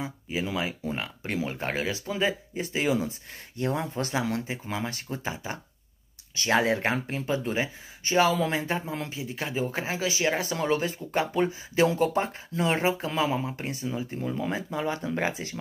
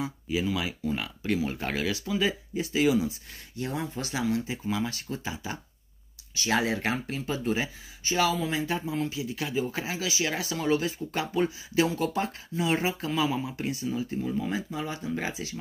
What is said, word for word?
e numai una. Primul care răspunde este Ionuț. Eu am fost la munte cu mama și cu tata și alergam prin pădure și la un moment dat m-am împiedicat de o creangă și era să mă lovesc cu capul de un copac. Noroc că mama m-a prins în ultimul moment, m-a luat în brațe și